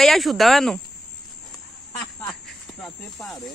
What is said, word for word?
Aí ajudando. Até parece.